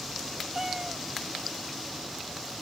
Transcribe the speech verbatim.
(no speech)